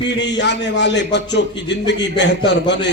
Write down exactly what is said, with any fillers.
पीढ़ी आने वाले बच्चों की जिंदगी बेहतर बने।